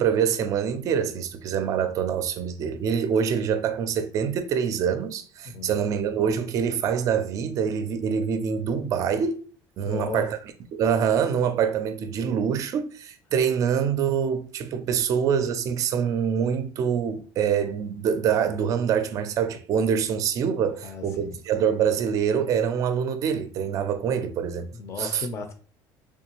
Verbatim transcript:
para ver a semana inteira, assim, se tu quiser maratonar os filmes dele. Ele, hoje ele já tá com setenta e três anos, uhum. se eu não me engano, hoje o que ele faz da vida, ele, vi- ele vive em Dubai, num Nossa. apartamento, aham, num apartamento de luxo, treinando, tipo, pessoas, assim, que são muito é, da, da- do ramo da arte marcial, tipo, o Anderson Silva, Ah, o sim. boxeador brasileiro, era um aluno dele, treinava com ele, por exemplo. Nossa, que mata.